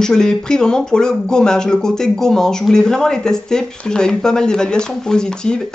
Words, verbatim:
Je l'ai pris vraiment pour le gommage, le côté gommant. Je voulais vraiment les tester puisque j'avais eu pas mal d'évaluations positives